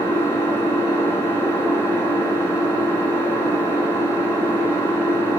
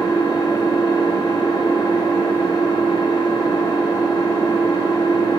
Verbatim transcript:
(no speech)